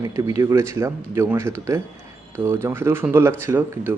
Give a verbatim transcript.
একটা ভিডিও করেছিলাম যমুনা সেতুতে। তো যমুনা সেতু সুন্দর লাগছিল, কিন্তু